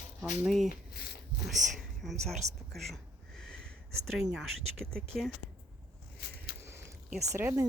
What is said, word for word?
Вони, ось, я вам зараз покажу, стройняшечки такі. І всередині